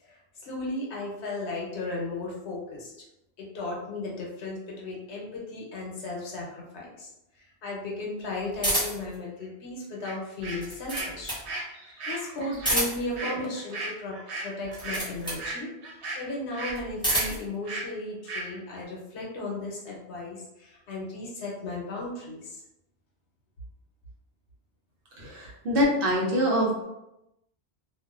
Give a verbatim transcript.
Slowly, I felt lighter and more focused. It taught me the difference between empathy and self sacrifice. I began prioritizing my mental peace without feeling selfish. This sport gave me a permission to pro- protect my energy. Even now, when I feel emotionally drained, I reflect on this advice and reset my boundaries. That idea of